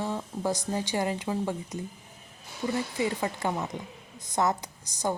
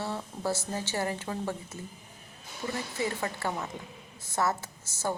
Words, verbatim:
बसण्याची अरेंजमेंट बघितली, पूर्ण एक फेरफटका मारला. सात सव्वा